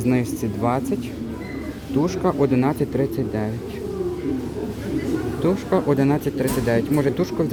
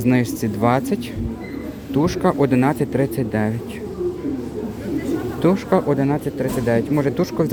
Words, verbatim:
Знижці двадцять, тушка одинадцять тридцять дев'ять. Тушка одинадцять тридцять дев'ять. Може тушку взяти?